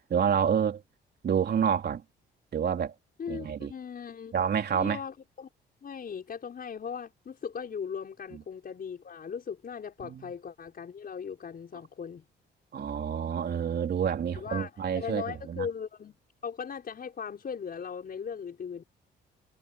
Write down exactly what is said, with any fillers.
หรือว่าเราเออดูข้างนอกก่อนหรือว่าแบบอืมยังไงดีอืมยอมให้เขาพี่ไหมว่าก็ต้องให้ก็ต้องให้เพราะว่ารู้สึกว่าอยู่รวมกันคงจะดีกว่ารู้สึกน่าจะปลอดภัยกว่าการที่เราอยู่กันสองคนอ๋อเออดูแบบมีคนหรือว่าคอยช่วยอย่างน้อยๆก็คือเหลือนะเขาก็น่าจะให้ความช่วยเหลือเราในเรื่องอื่น